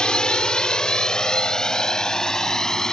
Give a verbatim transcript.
(no speech)